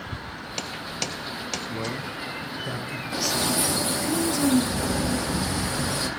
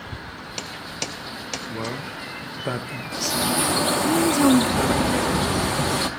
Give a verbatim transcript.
One,